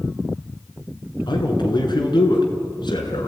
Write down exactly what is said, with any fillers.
I don't believe he'll do it, said Harry.